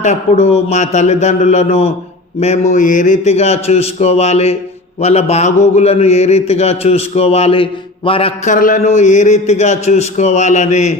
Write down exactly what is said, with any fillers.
అప్పుడు మా తల్లిదండ్రులను మేము ఏ రీతిగా చూసుకోవాలి, వాళ్ళ బాగోగులను ఏ రీతిగా చూసుకోవాలి, వారి అక్కర్లను ఏ రీతిగా చూసుకోవాలని